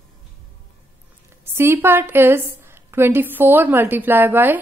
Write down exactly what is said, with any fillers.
C part is twenty-four multiplied by